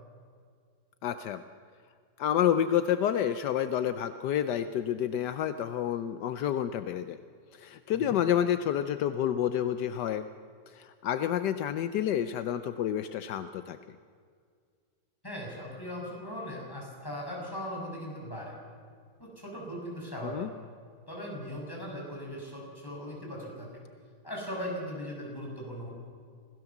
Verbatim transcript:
আচ্ছা। আমার অভিজ্ঞতায় বলে সবাই দলে ভাগ হয়ে দায়িত্ব যদি নেওয়া হয় তখন অংশগ্রহণটা বেড়ে যায়। যদিও মাঝে মাঝে ছোট ছোট ভুল বোঝাবুঝি হয়। আগে ভাগে জানিয়ে দিলে সাধারণত পরিবেশটা শান্ত থাকে। হ্যাঁ, সক্রিয় অংশগ্রহণে আস্থা আর সহানুভূতি কিন্তু বাড়ে। তো ছোট ভুল কিন্তু হুম। স্বাভাবিক। তবে নিয়ম জানালে পরিবেশ স্বচ্ছ ও ইতিবাচক থাকে। আর সবাই কিন্তু নিজেদের গুরুত্বপূর্ণ